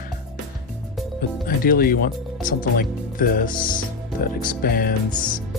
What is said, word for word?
But ideally you want something like this that expands